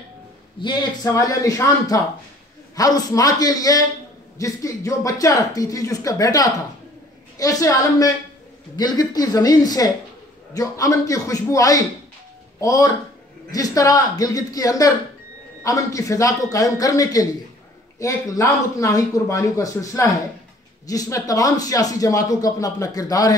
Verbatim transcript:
ये एक सवालिया निशान था हर उस माँ के लिए जिसकी जो बच्चा रखती थी, जिसका बेटा था। ऐसे आलम में गिलगित की ज़मीन से जो अमन की खुशबू आई और जिस तरह गिलगित के अंदर अमन की फ़िज़ा को कायम करने के लिए एक लामुतनाही कुर्बानियों का सिलसिला है, जिसमें तमाम सियासी जमातों का अपना अपना किरदार है।